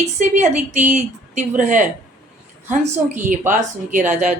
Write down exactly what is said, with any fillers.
इससे भी अधिक तीव्र है। हंसों की ये बात सुन के राजा